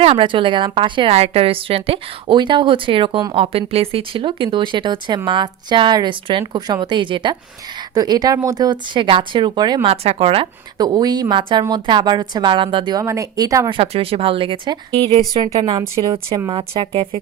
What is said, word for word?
আমরা চলে গেলাম পাশের আরেকটা রেস্টুরেন্টে, ওইটাও হচ্ছে এরকম ওপেন প্লেসই ছিল, কিন্তু সেটা হচ্ছে মাচা রেস্টুরেন্ট খুব সম্ভবত এই যেটা। তো এটার মধ্যে হচ্ছে গাছের উপরে মাচা করা, তো ওই মাচার মধ্যে আবার হচ্ছে বারান্দা দেওয়া, মানে এটা আমার সবচেয়ে বেশি ভালো লেগেছে। এই রেস্টুরেন্টটার নাম ছিল হচ্ছে মাচা ক্যাফে